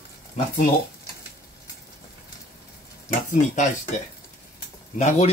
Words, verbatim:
夏の夏に対して名残